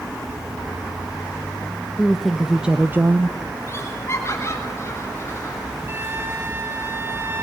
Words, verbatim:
What do you think of each other, John?